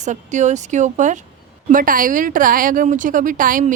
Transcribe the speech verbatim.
सकती हो इसके ऊपर, बट आई विल ट्राई अगर मुझे कभी टाइम